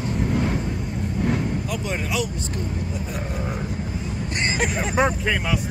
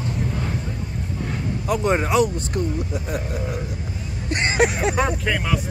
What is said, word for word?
I'm going to old school. When the burp came out.